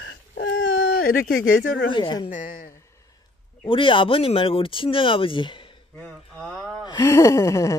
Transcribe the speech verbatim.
아, 이렇게 개조를 누구야? 하셨네. 우리 아버님 말고 우리 친정아버지. 아.